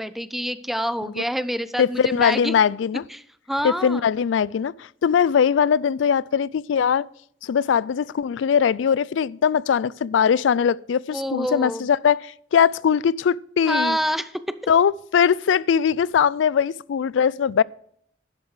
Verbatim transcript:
बैठे कि ये क्या हो गया है मेरे साथ, मुझे टिफिन वाली मैगी। मैगी ना, टिफिन हाँ। वाली मैगी ना। तो मैं वही वाला दिन तो याद कर रही थी कि यार सुबह सात बजे स्कूल के लिए रेडी हो रही है, फिर एकदम अचानक से बारिश आने लगती है, फिर ओ स्कूल हो से हो। मैसेज आता है कि आज स्कूल की छुट्टी। हाँ। तो फिर से टीवी के सामने वही स्कूल ड्रेस में बैठ